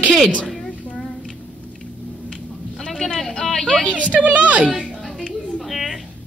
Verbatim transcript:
Kid. And I'm gonna. Uh, yeah. Oh, are you still alive?